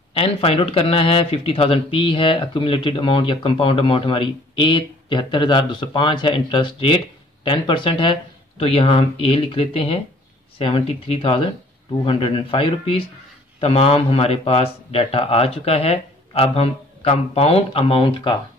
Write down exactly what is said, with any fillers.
N find out करना है, fifty thousand P है, एक्यूमुलेटेड अमाउंट या कंपाउंड अमाउंट हमारी ए तिहत्तर हज़ार दो सौ पाँच है, इंटरेस्ट रेट टेन परसेंट है, तो यहाँ हम ए लिख लेते हैं seventy three thousand two hundred and five rupees. तमाम हमारे पास डाटा आ चुका है। अब हम कंपाउंड अमाउंट का